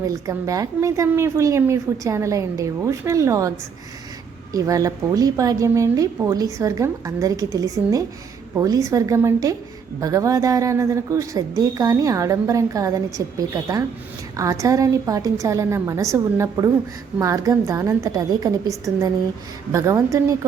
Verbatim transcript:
Welcome back my tummy full yummy food channel అండి ఓషనల్ vlogs. ఇవాళ పోలీ పాడ్యమే అండి. పోలీ స్వర్గం అందరికీ తెలిసిందే. పోలీ స్వర్గం అంటే భగవదారాధనకు శ్రద్ధే కానీ ఆడంబరం కాదని చెప్పే కథ. ఆచారాన్ని పాటించాలన్న మనసు ఉన్నప్పుడు మార్గం దానంతట అదే కనిపిస్తుందని, భగవంతుణ్ణి